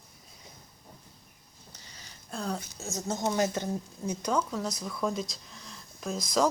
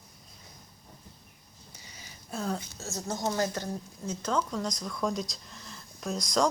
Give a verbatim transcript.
З одного метра ниток у нас виходить поясок